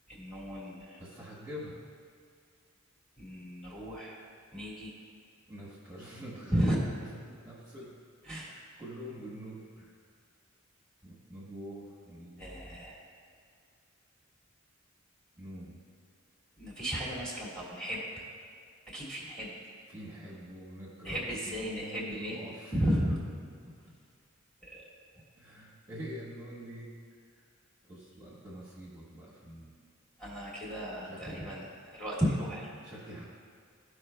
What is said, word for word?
النون. بس هتجيبها. نروح نيجي نفطر نفس كلهم بالنون. نروح نون. مفيش حاجة مثلا. طب نحب، أكيد في نحب. في نحب ونكره. نحب ازاي؟ نحب ليه؟ هي النون دي. بص بقى انت نصيبك بقى في النون. أنا كده تقريبا الوقت بيروح. شكلي